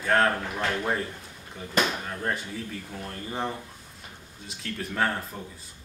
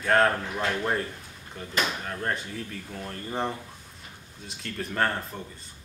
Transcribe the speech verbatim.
guide him the right way, because the direction he be going, you know, just keep his mind focused.